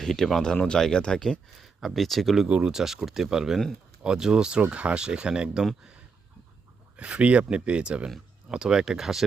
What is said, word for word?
হিটে বাঁধানো জায়গা থাকে, আপনি ইচ্ছে করলে গরু চাষ করতে পারবেন। অজস্র ঘাস এখানে একদম ফ্রি আপনি পেয়ে যাবেন, অথবা একটা ঘাসের